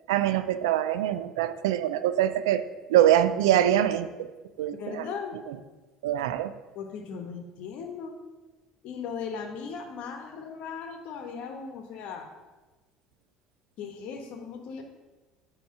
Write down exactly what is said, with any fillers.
a menos que trabajen en un cárcel, en una cosa esa que lo veas diariamente. ¿Verdad? Claro. Porque yo no entiendo. Y lo de la amiga, más raro todavía aún, o sea, ¿qué es eso? ¿Cómo tú le...?